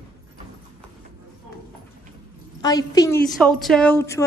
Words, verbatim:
I think it's Hotel